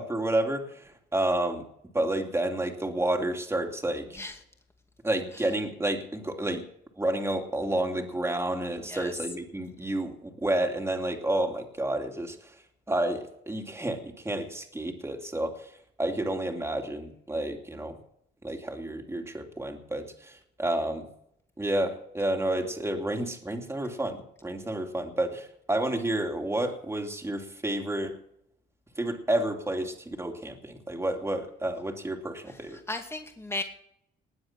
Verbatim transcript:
or whatever. Um, but like then like the water starts like like getting like go, like running a- along the ground, and it starts like Yes. making you wet, and then like oh my God, it just I you can't you can't escape it. So I could only imagine like you know like how your your trip went, but um yeah, yeah, no, it's it rains rain's never fun. Rain's never fun. But I want to hear, what was your favorite favorite ever place to go camping? Like what what uh, what's your personal favorite? I think May